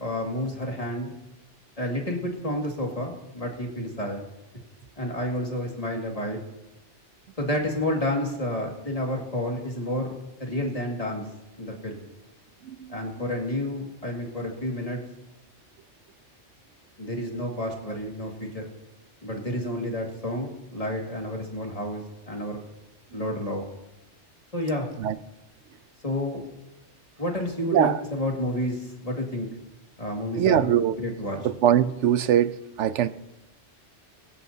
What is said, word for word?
uh, moves her hand a little bit from the sofa, but he feels shy. And I also smile a while. So that small dance uh, in our hall is more real than dance in the film. And for a new, I mean, for a few minutes, there is no past worry, no future, but there is only that song, light, and our small house and our Lord love. So yeah. Right. So what else you would Yeah, like to say about movies? What do you think? Uh, movies yeah, are bro. great to watch. The point you said, I can